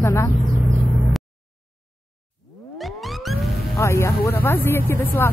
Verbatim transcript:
Danado. Olha, a rua tá vazia aqui desse lado.